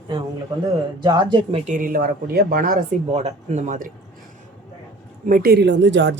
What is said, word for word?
உங்களுக்கு வந்து ஜார்ஜெட் மெட்டீரியலில் வரக்கூடிய பனாரசி பார்டர். இந்த மாதிரி மெட்டீரியல் வந்து ஜார்ஜெட்